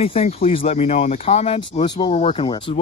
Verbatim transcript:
Anything, please let me know in the comments. This is what we're working with. This is what